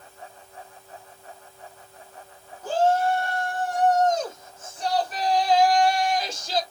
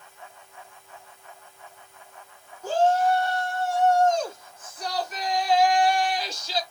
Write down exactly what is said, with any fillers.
(no speech)